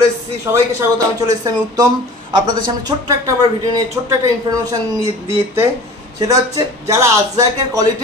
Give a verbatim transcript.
সবাইকে স্বাগত। আমি চলে এসেছি আমি উত্তম আপনাদের সামনে ছোট্ট একটা আবার ভিডিও নিয়ে ছোট্ট একটা ইনফরমেশন নিয়ে দিতে। সেটা হচ্ছে যারা আজরাকের কোয়ালিটি